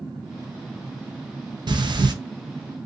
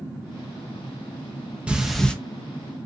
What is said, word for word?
(no speech)